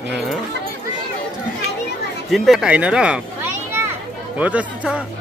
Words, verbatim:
चिन्ता होइन र हो जस्तो छ।